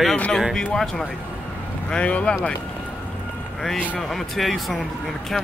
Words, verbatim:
You never know who be watching. Like, I ain't gonna lie. Like, I ain't gonna. I'm gonna tell you something when the camera.